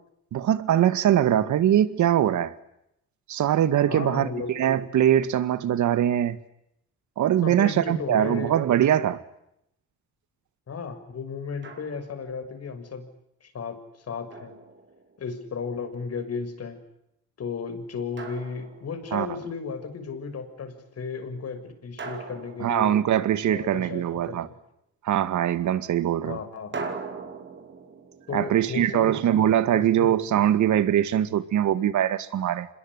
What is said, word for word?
बहुत अलग सा लग रहा था कि ये क्या हो रहा है। सारे घर के हाँ बाहर मतलब। निकले हैं, प्लेट चम्मच बजा रहे हैं, और सब बिना शर्म एकजुट के हो यार, वो गए बहुत और बढ़िया था। हाँ, वो मोमेंट पे ऐसा लग रहा था कि हम सब साथ साथ हैं, इस प्रॉब्लम के अगेंस्ट हैं। तो जो भी, वो शायद हाँ इसलिए हुआ था कि जो भी डॉक्टर्स थे उनको अप्रिशिएट करने के हाँ, लिए उनको अप्रिशिएट हुआ था करने के लिए शायद, हुआ था। ऐसा। हाँ हाँ, एकदम सही बोल रहे हो। हाँ, तो वो अप्रिशिएट, और सब उसमें बोला था कि जो साउंड की वाइब्रेशंस होती हैं वो भी वायरस को मारे।